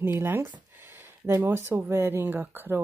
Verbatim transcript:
knee length. And I'm also wearing a crop